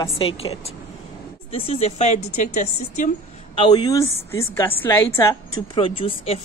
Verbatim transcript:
circuit. This is a fire detector system. I'll use this gas lighter to produce a